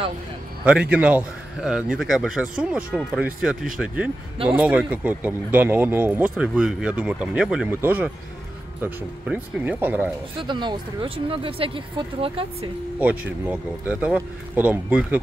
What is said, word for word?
Оригинал. Не такая большая сумма, чтобы провести отличный день на, на новой какой-то, да, на новом острове. Вы, я думаю, там не были, мы тоже. Так что, в принципе, мне понравилось. Что там на острове? Очень много всяких фотолокаций? Очень много вот этого. Потом бык